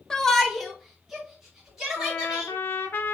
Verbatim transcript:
How are you? Get, get away from me!